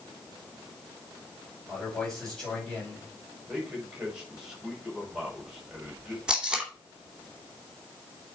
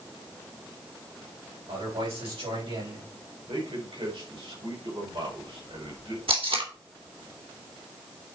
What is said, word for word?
Other voices joined in. They could catch the squeak of a mouse and a dip.